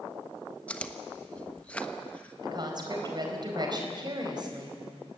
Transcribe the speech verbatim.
The conscript read the direction curiously.